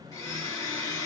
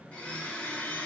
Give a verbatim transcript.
(no speech)